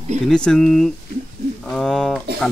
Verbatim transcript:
Kini sing uh,